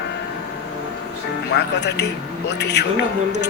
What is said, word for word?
মা কথাটি অতি ছোট,